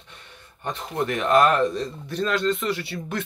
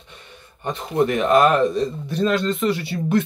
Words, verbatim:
отходы. А дренажный соус очень быстро